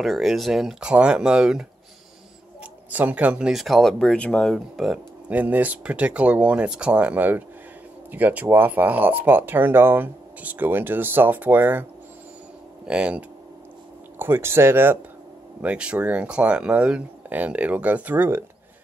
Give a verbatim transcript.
is in client mode. Some companies call it bridge mode, but in this particular one it's client mode. You got your Wi-Fi hotspot turned on. Just go into the software and quick setup. Make sure you're in client mode and it'll go through it.